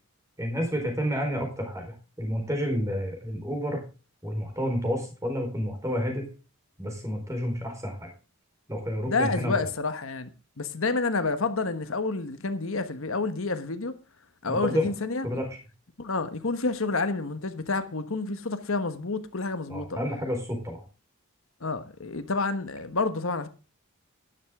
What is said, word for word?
الناس بتهتم يعني اكتر حاجه المونتاج ال- الاوفر والمحتوى المتوسط، ولا بيكون محتوى هادف بس مونتاجه مش احسن حاجه؟ لو ده خيروك بين هنا اذواق وهنا. الصراحه يعني، بس دايما انا بفضل ان في اول كام دقيقه في الفيديو، اول دقيقه في الفيديو او اول ثلاثين مقدمه ثانيه برودكشن. يكون اه يكون فيها شغل عالي من المونتاج بتاعك، ويكون في صوتك فيها مظبوط، كل حاجه اه، مظبوطه. اهم حاجه الصوت طبعا. اه طبعا. برضه طبعا